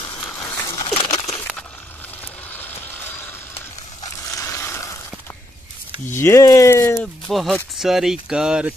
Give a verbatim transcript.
ये बहुत सारी कार